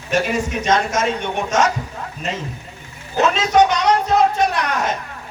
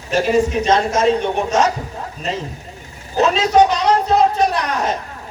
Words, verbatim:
लेकिन इसकी जानकारी लोगों तक नहीं है। उन्नीस सौ बावन से और चल रहा है।